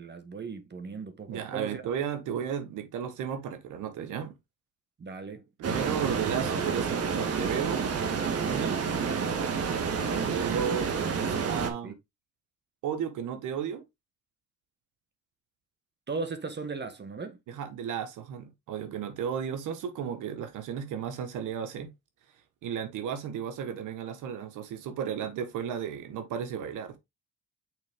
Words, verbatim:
las voy poniendo poco a Ya, a poco. O ver, sea, te voy a, te voy a dictar los temas para que lo anotes, ¿ya? dale. Primero lo de las figuras que te veo. Luego está Sí. odio que no te odio. Todas estas son de Lazo, ¿no ves? Deja de Lazo, ajá, odio que no te odio. Son sus como que las canciones que más han salido así. Y la antiguaza, antiguaza que también a Lazo la lanzó así súper adelante fue la de No pares de bailar.